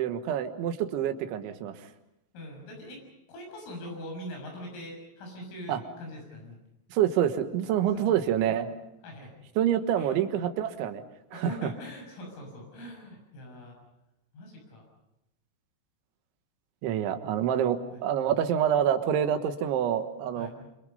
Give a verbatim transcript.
よりもかなりもう一つ上って感じがします。うん。だって、え、コインポストの情報をみんなまとめて発信してるあ、感じですからね。そうです、そうです。その、本当そうですよね。はいはい。人によってはもうリンク貼ってますからね。そうそうそう。いやー、マジか。いやいや、あの、まあ、でも、はい。あの、私もまだまだトレーダーとしても、あの、はい。